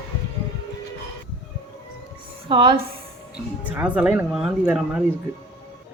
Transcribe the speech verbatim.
Sauce sauce எல்லாம் எனக்கு வாந்தி வர மாதிரி இருக்குது.